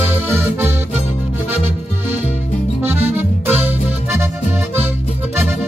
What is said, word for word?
(no speech)